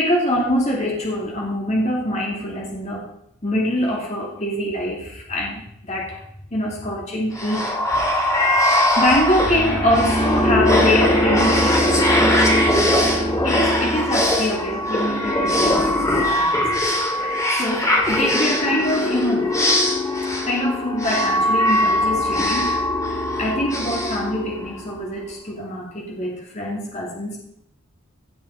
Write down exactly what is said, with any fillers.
It was almost a ritual, a moment of mindfulness in the middle of a busy life, and that, you know, scorching heat. Mango can also have a way of bringing it is, it is actually a way of bringing people together. So they, they're kind of, you know, kind of food that actually encourages sharing. I think about family picnics or visits to the market with friends, cousins,